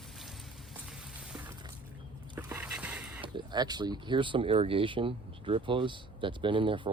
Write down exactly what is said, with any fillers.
Actually, here's some irrigation drip hose that's been in there for